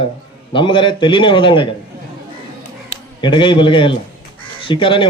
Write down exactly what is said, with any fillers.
ನಮಗರೆ ತಲೆನೇ ಹೋದಂಗ ಎಡಗೈ ಬಲಗೈ ಎಲ್ಲ ಶಿಖರನೇ